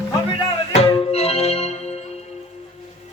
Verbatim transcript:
(no speech)